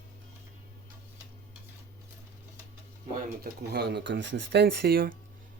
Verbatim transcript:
Маємо таку гарну консистенцію.